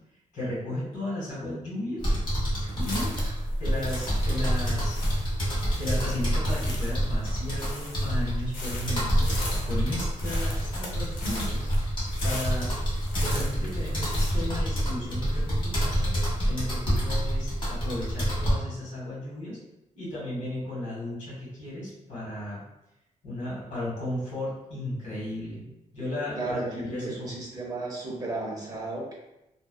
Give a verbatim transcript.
que recoge todas las aguas lluvias y te las, te las, te las facilita para que puedas vaciar los baños, por ejemplo, con estas aguas lluvias, para que permite tener un sistema de distribución de recursos en el que tú puedes aprovechar todas esas aguas lluvias, y también viene con la ducha que quieres para, una, para un confort increíble. Yo la, Claro, las entiendo que lluvias es un escojo. sistema súper avanzado